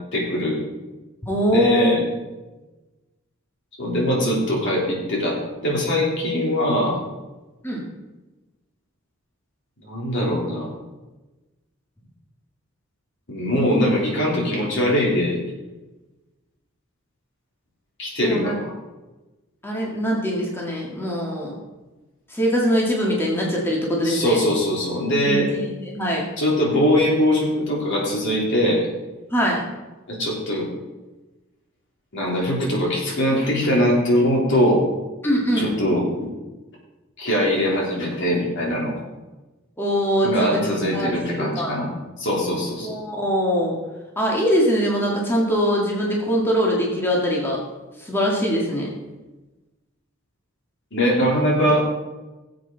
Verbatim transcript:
ってくる。で、そうで、まあ、ずっと行ってた。でも最近は、うん、なんだろうな。もうなんか行かんと気持ち悪いで来てるかな。あれ、なんて言うんですかね。もう、生活の一部みたいになっちゃってるってことですね。そうそうそうそう。で、はい。ちょっと暴飲暴食とかが続いて、はい。ちょっと、なんだ、服とかきつくなってきたなって思うと、うんうん、ちょっと気合い入れ始めてみたいなのが続いてるって感じかな。そうそうそうそう。おあ、いいですね。でもなんかちゃんと自分でコントロールできるあたりが素晴らしいですね。ね、なかなか